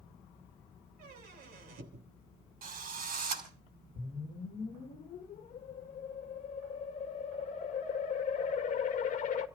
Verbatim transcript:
(no speech)